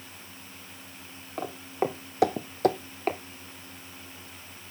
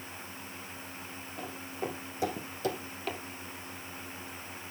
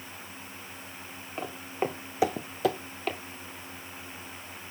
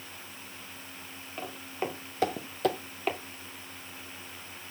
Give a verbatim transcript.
(no speech)